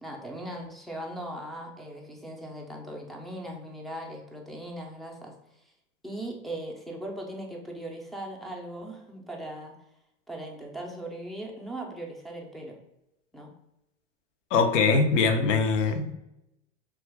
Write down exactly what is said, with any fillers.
nada, terminan llevando a eh, deficiencias de tanto vitaminas, minerales, proteínas, grasas. Y eh, si el cuerpo tiene que priorizar algo para, para intentar sobrevivir, no va a priorizar el pelo, ¿no? Ok, bien, me,